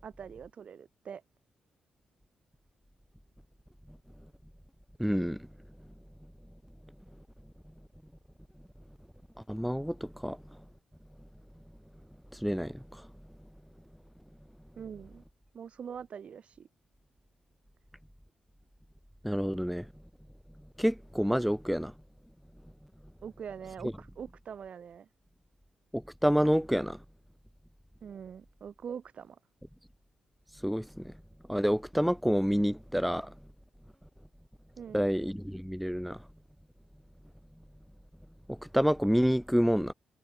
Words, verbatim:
あたりが取れるって。うん。アマゴとか釣れないのか。うん。もうそのあたりらしい。なるほどね。結構マジ奥やな。奥やね。そう奥、奥多摩やね。奥多摩の奥やな。うん。奥奥多摩。すごいっすね。あ、で、奥多摩湖も見に行ったら、うん。絶対いろいろ見れるな。奥多摩湖見に行くもんな。